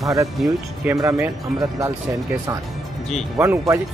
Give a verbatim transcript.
Bharat news cameraman Amritlal Sen के साथ जी one उपायुक्त